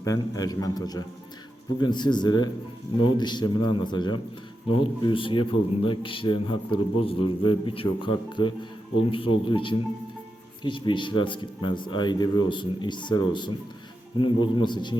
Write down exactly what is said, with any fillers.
Ben Ercüment Hoca. Bugün sizlere nohut işlemini anlatacağım. Nohut büyüsü yapıldığında kişilerin hakları bozulur ve birçok hakkı olumsuz olduğu için hiçbir iş rast gitmez. Ailevi olsun, işsel olsun. Bunun bozulması için